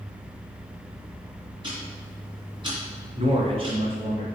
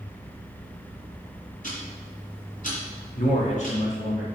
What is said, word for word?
nor itch so much longer.